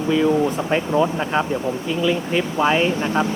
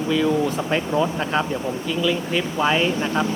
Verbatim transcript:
วิวสเปครถนะครับเดี๋ยวผมทิ้งลิงก์คลิปไว้นะครับ